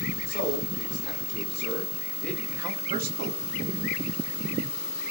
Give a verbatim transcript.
So it's time to observe, maybe count her scope.